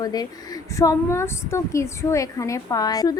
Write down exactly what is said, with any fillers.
ওদের সমস্ত কিছু এখানে পায়। শুধু